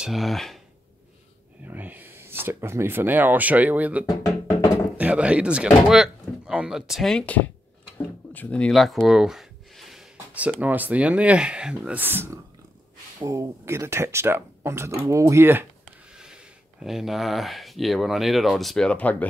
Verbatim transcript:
Uh, anyway, stick with me for now. I'll show you where the how the heater's going to work on the tank, which with any luck will sit nicely in there. And this will get attached up onto the wall here. And uh, yeah, when I need it, I'll just be able to plug the